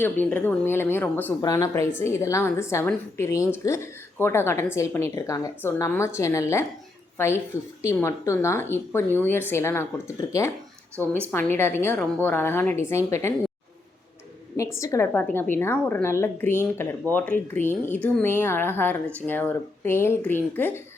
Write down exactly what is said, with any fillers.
அப்படின்றது உண்மையிலுமே ரொம்ப சூப்பரான ப்ரைஸு. இதெல்லாம் வந்து செவன் ஃபிஃப்டி ரேஞ்சுக்கு கோட்டா காட்டன் சேல் பண்ணிகிட்ருக்காங்க. ஸோ நம்ம சேனலில் ஃபைவ் ஃபிஃப்டி மட்டும்தான் இப்போ நியூ இயர் சேலாக நான் கொடுத்துட்ருக்கேன். ஸோ மிஸ் பண்ணிடாதீங்க. ரொம்ப ஒரு அழகான டிசைன் பேட்டர்ன். நெக்ஸ்ட் கலர் பார்த்திங்க அப்படின்னா ஒரு நல்ல க்ரீன் கலர், பாட்டில் க்ரீன். இதுவுமே அழகாக இருந்துச்சுங்க. ஒரு பேல் க்ரீனுக்கு